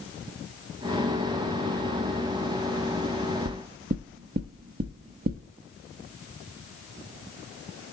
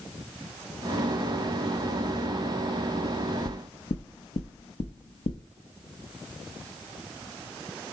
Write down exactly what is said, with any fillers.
(no speech)